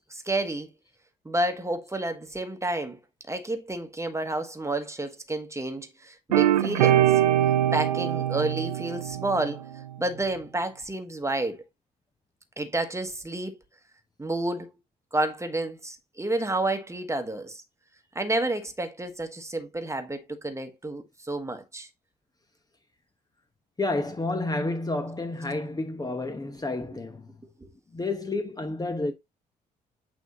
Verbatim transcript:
Scary, but hopeful at the same time. I keep thinking about how small shifts can change big feelings. Packing early feels small, but the impact seems wide. It touches sleep, mood, confidence, even how I treat others. I never expected such a simple habit to connect to so much. Yeah, small habits often hide big power inside them. They sleep under the